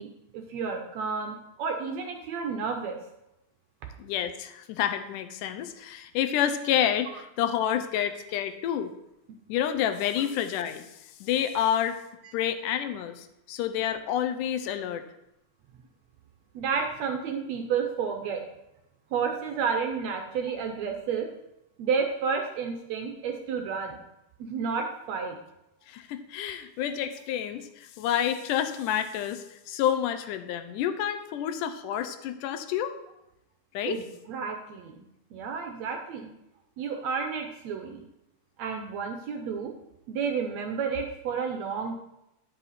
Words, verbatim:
if you are calm, or even if you are nervous. Yes, that makes sense. If you're scared, the horse gets scared too. You know, they are very fragile. They are prey animals, so they are always alert. That's something people forget. Horses aren't naturally aggressive. Their first instinct is to run, not fight. Which explains why trust matters so much with them. You can't force a horse to trust you, right? Exactly. Yeah, exactly. You earn it slowly. And once you do, they remember it for a long.